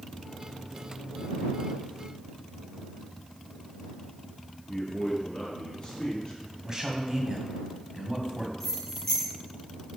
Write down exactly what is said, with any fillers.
We avoid monotony of speech. Or shall we name him? And what for?